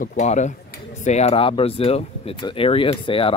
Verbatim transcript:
Pequota, Ceará, Brazil. It's an area, Ceará.